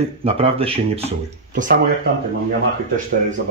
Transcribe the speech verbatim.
naprawdę się nie psuły. To samo jak tamte, mam Yamahy też te,